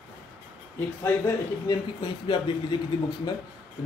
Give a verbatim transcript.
एक साइज है, एक एक नियम की कहीं से भी आप देख लीजिए किसी बुक्स में।